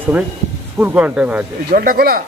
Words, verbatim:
শ্রমিক স্কুল কোয়ারেন্টাইনে আছে। এই জলটা খোলা